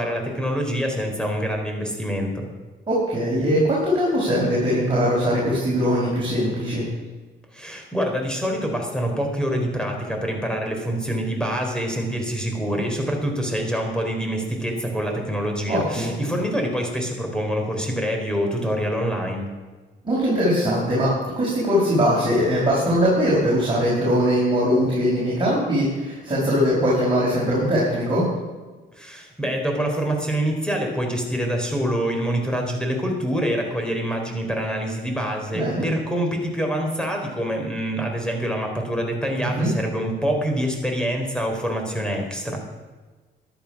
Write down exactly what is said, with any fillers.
la tecnologia senza un grande investimento. Ok, e quanto tempo serve per imparare a usare questi droni più semplici? Guarda, di solito bastano poche ore di pratica per imparare le funzioni di base e sentirsi sicuri, soprattutto se hai già un po' di dimestichezza con la tecnologia. I Ottimo, fornitori poi spesso propongono corsi brevi o tutorial online. molto interessante, ma questi corsi base eh, bastano davvero per usare il drone in modo utile nei miei campi, senza dover poi chiamare sempre un tecnico? Beh, dopo la formazione iniziale puoi gestire da solo il monitoraggio delle colture e raccogliere immagini per analisi di base. Bene. Per compiti più avanzati, come mm, ad esempio la mappatura dettagliata, Mhm. serve un po' più di esperienza o formazione extra.